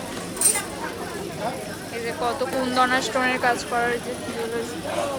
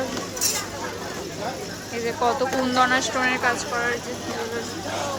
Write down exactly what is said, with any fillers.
এই যে কত কুন্দনা স্টোনের কাজ করার যে জুয়েলারি।